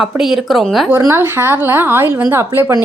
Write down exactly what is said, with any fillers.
அப்படி இருக்கிறவங்க ஒரு நாள் ஹேரில் ஆயில் வந்து அப்ளை பண்ணி